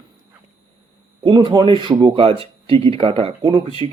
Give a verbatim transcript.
কোনো ধরনের শুভ কাজ, টিকিট কাটা, কোনো কিছু